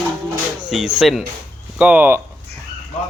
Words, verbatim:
สี่เส้นก็